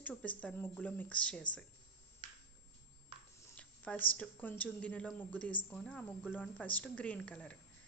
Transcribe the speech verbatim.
చూపిస్తాను ముగ్గులో మిక్స్ చేసి. ఫస్ట్ కొంచెం గిన్నెలో ముగ్గు తీసుకొని ఆ ముగ్గులో ఫస్ట్ గ్రీన్ కలర్